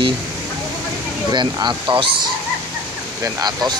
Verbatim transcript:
Grand Atos Grand Atos